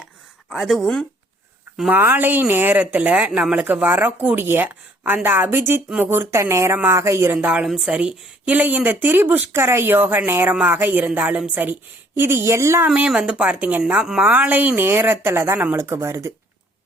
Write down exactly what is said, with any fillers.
அதுவும் மாலை நேரத்துல நம்மளுக்கு வரக்கூடிய அந்த அபிஜித் முகூர்த்த நேரமாக இருந்தாலும் சரி, இல்லை இந்த திரிபுஷ்கர யோக நேரமாக இருந்தாலும் சரி, இது எல்லாமே வந்து பார்த்தீங்கன்னா மாலை நேரத்துல தான் நம்மளுக்கு வருது.